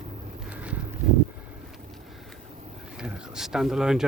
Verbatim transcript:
Yeah, got a standalone